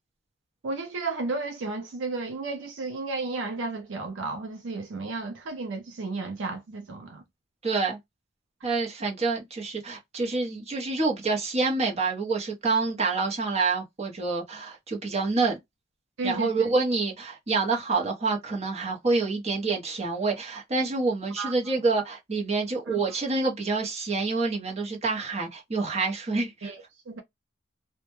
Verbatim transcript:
我就觉得很多人喜欢吃这个，应该就是应该营养价值比较高，或者是有什么样的特定的，就是营养价值这种的。对。呃，反正就是就是就是肉比较鲜美吧，如果是刚打捞上来或者就比较嫩。然后如对对对。果你养得好的话，可能还会有一点点甜味。但是我们吃的这个里面就嗯。我吃的那个比较咸，因为里面都是大海，有海水。对，是的。